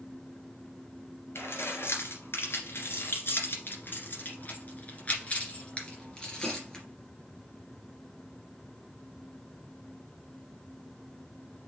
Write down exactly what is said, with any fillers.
(no speech)